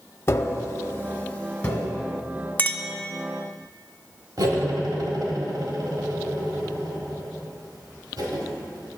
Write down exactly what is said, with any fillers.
(no speech)